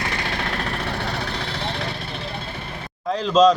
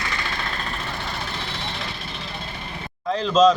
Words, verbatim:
oil bar